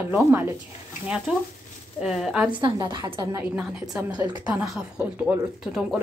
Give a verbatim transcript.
الله مالتي معناته أبستان لا تحت أبنا إدنا هنحسب نخيل كتانا خف خلت قول تتم قول